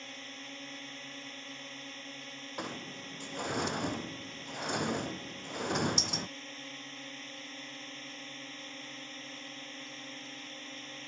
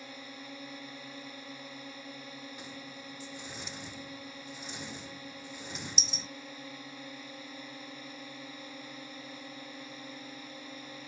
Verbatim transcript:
(no speech)